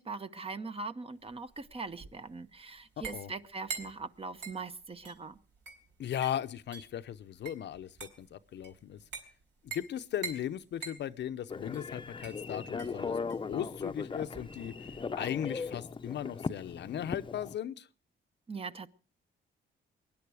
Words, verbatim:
Keime haben und dann auch gefährlich werden. Oh Hier ist oh. Wegwerfen nach Ablauf meist sicherer. Ja, also ich meine, ich werfe ja sowieso immer alles weg, wenn es abgelaufen ist. Gibt es denn Lebensmittel, bei denen das Mindesthaltbarkeitsdatum besonders großzügig ist und die eigentlich fast immer noch sehr lange haltbar sind? Ja,